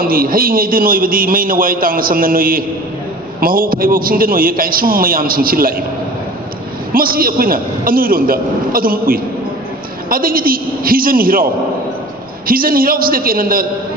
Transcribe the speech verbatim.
Hey, ngay din noy badi may naway tang sam na noy mahu phaibok sing din noy kai sum mayam sing silai masi akuina anui ronda adum ui adagidi hizan hiraw hizan hiraw sida kenanda